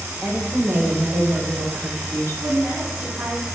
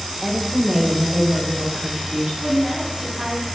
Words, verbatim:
And it's amazing how they make a real contribution. Well, yes, it has